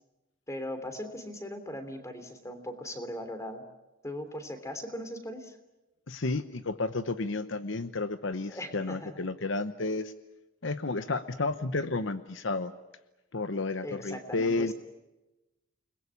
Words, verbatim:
Pero para serte sincero, para mí París está un poco sobrevalorado. ¿Tú por si acaso conoces París? Sí, y comparto tu opinión también. Creo que París ya no es lo que, lo que era antes. Es como que está, está bastante romantizado por lo de la Torre Exactamente. Es, Eiffel.